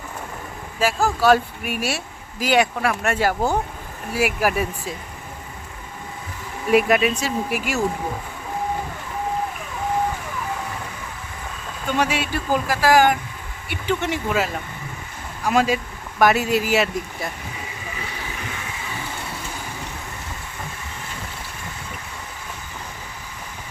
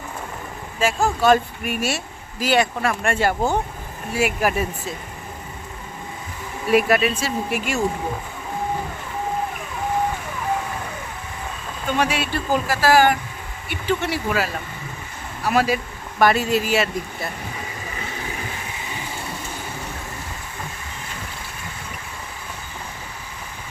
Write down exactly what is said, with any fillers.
দেখো গল্ফ গ্রিনে দিয়ে এখন আমরা যাব লেক গার্ডেন্সে। লেক গার্ডেন্সের মুখে গিয়ে উঠবো। তোমাদের একটু কলকাতা একটুখানি ঘোরালাম, আমাদের বাড়ির এরিয়ার দিকটা।